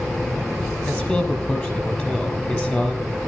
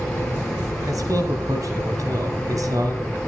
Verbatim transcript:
As Philip approached the hotel, he saw